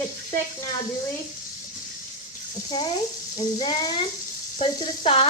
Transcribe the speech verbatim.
It's thick now, Dewey. Okay, and then put it to the side.